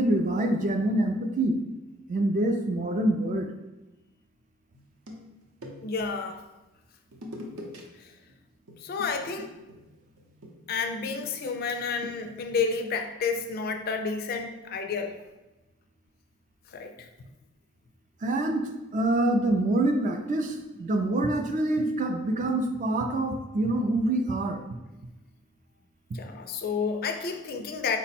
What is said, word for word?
revive genuine empathy in this modern world. Yeah. So I think, and being human and in daily practice, not a decent ideal, right? And uh, the more we practice, the more naturally it co- becomes part of you know who we are. Yeah. So I keep thinking that